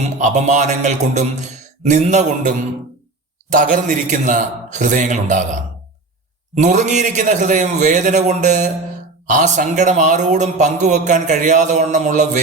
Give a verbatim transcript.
അപമാനങ്ങൾ കൊണ്ടും നിന്ന കൊണ്ടും തകർന്നിരിക്കുന്ന ഹൃദയങ്ങൾ ഉണ്ടാകാം. നുറുങ്ങിയിരിക്കുന്ന ഹൃദയം, വേദന കൊണ്ട് ആ സങ്കടം ആരോടും പങ്കുവെക്കാൻ കഴിയാതെ വണ്ണമുള്ള